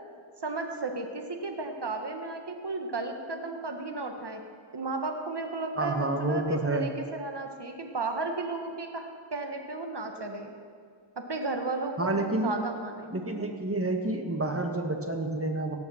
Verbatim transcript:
समझ सके, किसी के बहकावे में आके कोई गलत कदम कभी ना उठाए। माँ बाप को मेरे को लगता हाँ है हाँ, बच्चों के वो साथ तो इस है। तरीके से रहना चाहिए कि बाहर के लोगों के कह- कहने पे वो ना चले, अपने घर वालों हाँ को लेकिन ज्यादा माने। लेकिन एक ये है कि बाहर जब बच्चा निकले ना